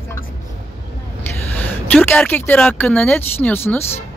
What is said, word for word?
Türk erkekleri hakkında ne düşünüyorsunuz?